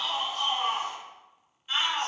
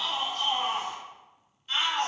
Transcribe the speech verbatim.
(no speech)